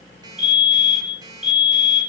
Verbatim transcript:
(no speech)